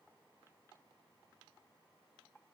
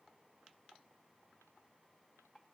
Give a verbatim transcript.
(no speech)